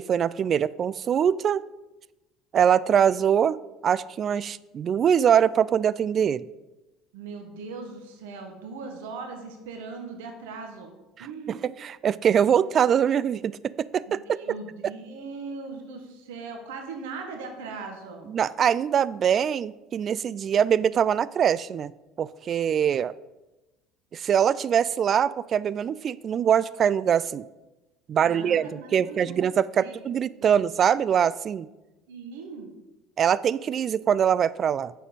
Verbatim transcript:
foi na primeira consulta, ela atrasou, acho que umas duas horas para poder atender ele. Meu Deus do céu, duas horas esperando de atraso. Eu fiquei revoltada na minha vida. Meu Deus do céu, quase nada de atraso. Na- Ainda bem que nesse dia a bebê estava na creche, né? Porque se ela tivesse lá, porque a bebê não fica, não gosta de ficar em lugar assim, barulhento, porque, porque as crianças ficam tudo gritando, sabe? Lá assim. Sim. Ela tem crise quando ela vai para lá.